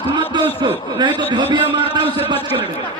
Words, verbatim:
मत दो उसको, नहीं तो धोबिया मारता है उसे बच के लड़ो।